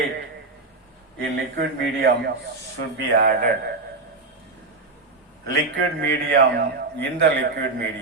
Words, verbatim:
in liquid medium should be added. Liquid medium, in the liquid medium